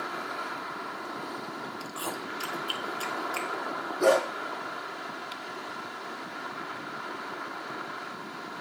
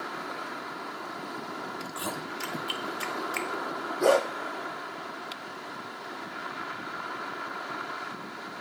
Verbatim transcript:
(no speech)